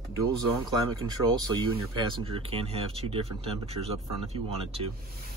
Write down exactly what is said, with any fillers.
Dual zone climate control, so you and your passenger can have two different temperatures up front if you wanted to.